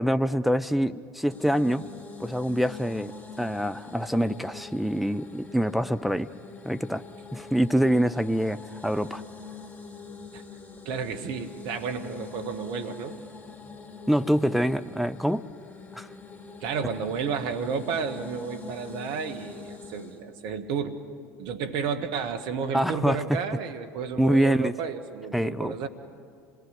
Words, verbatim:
tengo presente a ver si, si este año pues hago un viaje a, a las Américas y, y me paso por ahí. A ver qué tal. Y tú te vienes aquí a Europa. Claro que sí. Ah, bueno, pero después cuando vuelvas, ¿no? No, tú que te vengas. Eh, ¿Cómo? Claro, cuando vuelvas a Europa, yo me voy para allá y haces haces el tour. Yo te espero acá, hacemos el Ah, tour por vale. acá y después yo me Muy voy a bien. Europa y hacemos el Eh, tour por allá.